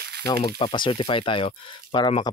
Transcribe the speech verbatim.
No, magpapa-certify tayo para maka